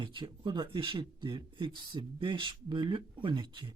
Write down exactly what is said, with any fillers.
O da eşittir eksi beş bölü on iki.